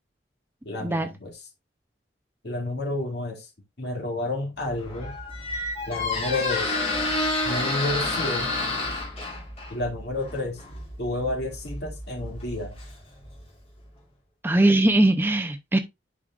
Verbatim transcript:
La mía, Dale. pues. La número uno es, me robaron algo. La número dos, me divorcié. Y la número tres, tuve varias citas en un día. Ay,